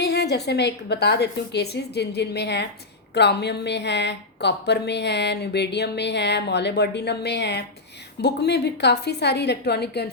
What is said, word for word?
हैं, जैसे मैं एक बता देती हूँ केसेस जिन जिन में है, क्रोमियम में है, कॉपर में है, न्यूबेडियम में है, मोलिब्डेनम में है। बुक में भी काफ़ी सारी इलेक्ट्रॉनिक